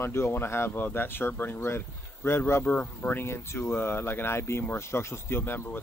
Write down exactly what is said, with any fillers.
I want to do, I want to have uh, that shirt burning red, red rubber burning into uh, like an I-beam or a structural steel member with